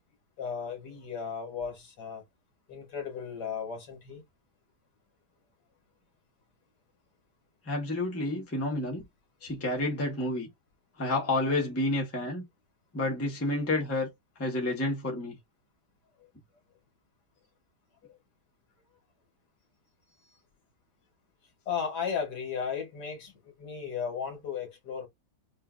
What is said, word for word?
uh, we uh, was uh, incredible, uh, wasn't he? Absolutely phenomenal. She carried that movie. I have always been a fan, but this cemented her as a legend for me. Uh, I agree. Uh, it makes me uh, want to explore